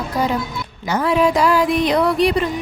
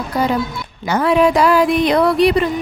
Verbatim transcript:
నారదాది యోగి బృంద